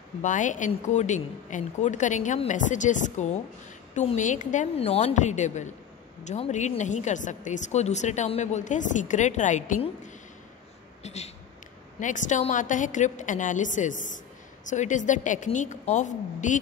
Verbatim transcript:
Bye encoding, encode करेंगे हम messages को to make them non readable, जो हम रीड नहीं कर सकते। इसको दूसरे टर्म में बोलते हैं सीक्रेट राइटिंग। नेक्स्ट टर्म आता है crypt analysis. So it is the technique of D